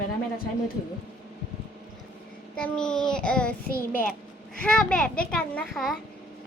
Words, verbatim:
นะแม่จะใช้มือถือจะมีเอ่อสี่แบบห้าแบบด้วยกันนะคะ